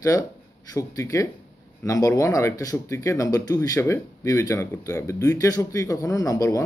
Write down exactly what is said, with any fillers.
একটা শক্তিকে number one আর একটা শক্তিকে নাম্বার টু হিসাবে বিবেচনা করতে হবে। দুইটা শক্তি কখনো নাম্বার ওয়ান